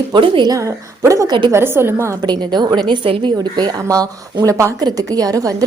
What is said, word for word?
புடவையெல்லாம் புடவை கட்டி வர சொல்லுமா அப்படின்னதும் உடனே செல்வி ஓடி போய், அம்மா உங்களை பார்க்கறதுக்கு யாரோ வந்து